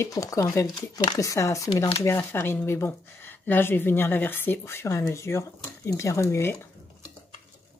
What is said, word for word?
pour que, en vérité, pour que ça se mélange bien à la farine. Mais bon, là, je vais venir la verser au fur et à mesure et bien remuer.